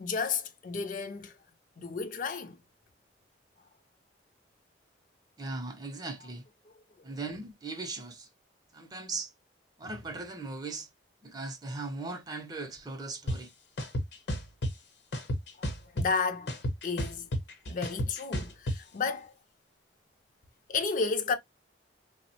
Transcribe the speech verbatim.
just didn't do it right. Yeah, exactly. And then T V shows sometimes work better than movies because they have more time to explore the story. That is very true. But, anyways,